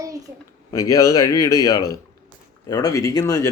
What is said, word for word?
നോക്കി അത് കഴുകിയിടുക ഇയാൾ എവിടെ വിരിക്കുന്നത്